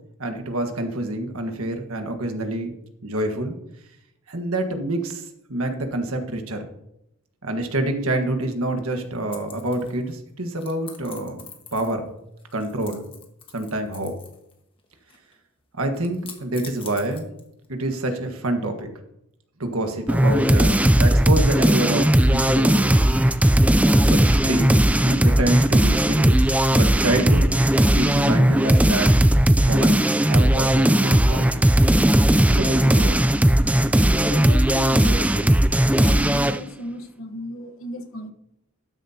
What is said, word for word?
and it was confusing, unfair, and occasionally joyful. And that mix make the concept richer. And studying childhood is not just uh, about kids; it is about uh, power, control, sometimes hope. I think that is why it is such a fun topic to gossip about and expose the real things, pretend but childhood and that so much from you in this conversation.